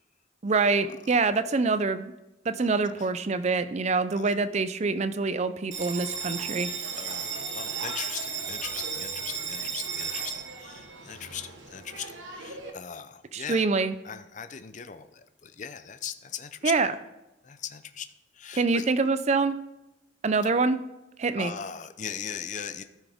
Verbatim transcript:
Right. Yeah, that's another that's another portion of it, you know, the way that they treat mentally ill people in this country. Oh, oh, interesting, interesting, interesting, interesting, interesting, interesting, interesting. Uh, yeah, Extremely. I, I didn't get all that, but yeah, that's that's interesting. Yeah. That's interesting. Can you But think of a film? Another one? Hit me. uh, yeah, yeah, yeah, yeah.